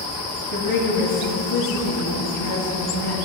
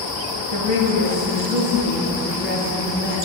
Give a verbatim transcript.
The reason is simplicity.